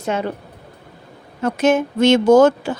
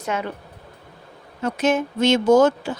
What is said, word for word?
చేశారు. Okay, we both